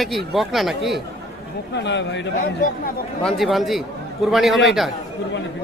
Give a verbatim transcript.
কি বকনা নাকি? বকনা না ভাই, এটা বানজি। বানজি বানজি কুরবানি হবে এটা? কুরবানি।